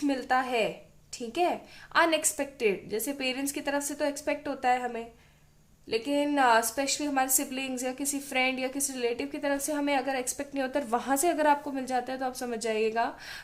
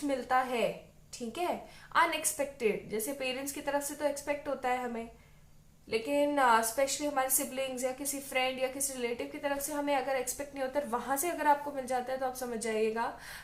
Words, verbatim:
मिलता है, ठीक है, अनएक्सपेक्टेड। जैसे पेरेंट्स की तरफ से तो एक्सपेक्ट होता है हमें, लेकिन स्पेशली uh, हमारे सिबलिंग्स या किसी फ्रेंड या किसी रिलेटिव की तरफ से हमें अगर एक्सपेक्ट नहीं होता, वहां से अगर आपको मिल जाता है तो आप समझ जाइएगा